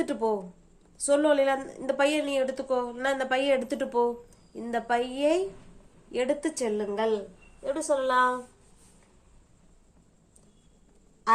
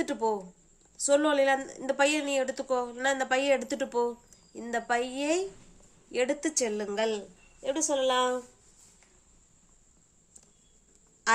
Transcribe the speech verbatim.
எடுத்துட்டு போ சொல்லும் இல்லையா, இந்த பையை நீ எடுத்துக்கோ, நான் இந்த பையை எடுத்துட்டு போ, இந்த பையை எடுத்து செல்லுங்கள். எப்படி சொல்லலாம்?